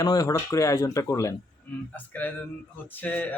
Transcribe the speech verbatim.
কেন হঠাৎ করে আয়োজনটা করলেন? আজকের আয়োজন হচ্ছে